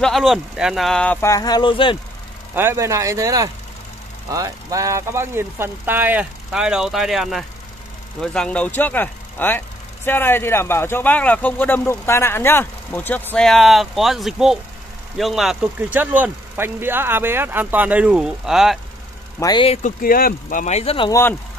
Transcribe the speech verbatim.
Rõ luôn, đèn pha halogen. Đấy, bên này như thế này. Đấy, và các bác nhìn phần tai này, tai đầu, tai đèn này, rồi rằng đầu trước này. Đấy, xe này thì đảm bảo cho bác là không có đâm đụng tai nạn nhá. Một chiếc xe có dịch vụ nhưng mà cực kỳ chất luôn. Phanh đĩa a bê ét an toàn đầy đủ. Đấy, máy cực kỳ êm và máy rất là ngon.